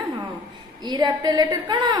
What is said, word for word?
हाँ ई रे एप्टे लेटर कण